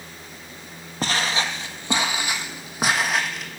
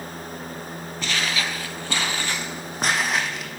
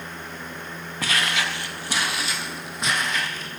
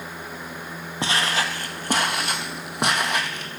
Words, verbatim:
(no speech)